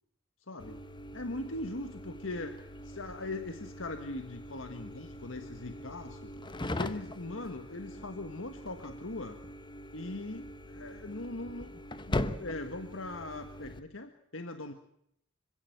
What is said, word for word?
sabe? É muito injusto, porque se a- esses caras de, de colarinho branco, né, esses ricaços, eles, mano, eles fazem um monte de falcatrua e é, não, não- não- é, vão pra. É, como é que é? Pena